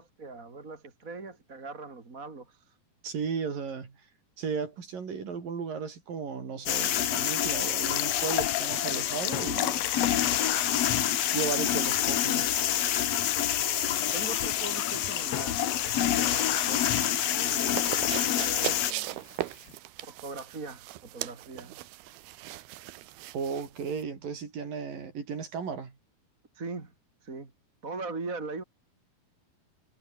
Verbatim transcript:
a ver las estrellas y te agarran los malos. Sí, o sea, sería cuestión de ir a algún lugar así como, no sé, algún pueblo que estamos alejados y llevar el telescopio. Tengo otro pueblo que es fotografía, fotografía. Ok, entonces sí tiene, ¿y tienes cámara? Sí, sí, todavía la iba